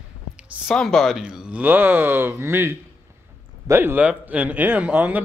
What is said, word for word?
Somebody love me. They left an M on the